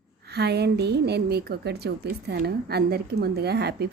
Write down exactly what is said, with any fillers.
Hi అండి, నేను మీకు ఒకటి చూపిస్తాను. అందరికీ ముందుగా హ్యాపీ